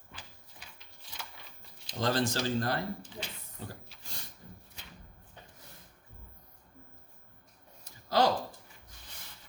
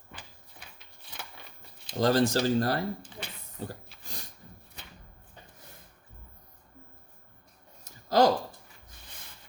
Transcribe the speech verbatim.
eleven seventy-nine? Yes. Okay. Oh,